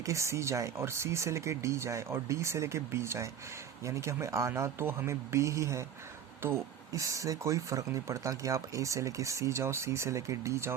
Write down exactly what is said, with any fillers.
के सी जाए और सी से लेके डी जाए और डी से लेके बी जाए, यानी कि हमें आना तो हमें बी ही है, तो इससे कोई फ़र्क नहीं पड़ता कि आप ए से लेके सी जाओ, सी से लेके डी जाओ